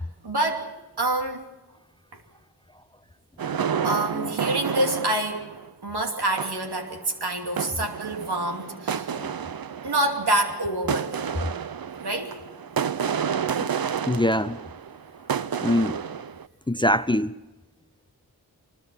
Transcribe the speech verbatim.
But um, um, hearing this, I must add here that it's kind of subtle warmth, not that overwhelming, right? Yeah, I mean, exactly.